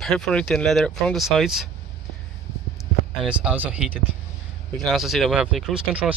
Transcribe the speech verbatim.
perforated leather from the sides, and it's also heated. We can also see that we have the cruise control